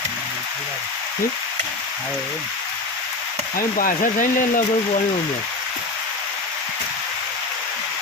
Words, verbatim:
પાછળ થઈને લે લગભગ પાણી અમે